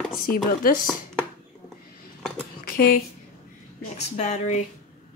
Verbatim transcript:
see about this. Okay, next battery.